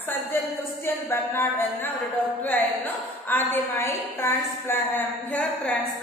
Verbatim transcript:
surgeon Christian Bernard എന്ന ഒരു doctor ആയിരുന്നു ആദ്യമായി ട്രാൻസ്പ്ലാന്റ് ഹെയർ ട്രാൻസ്പ്ലാന്റ്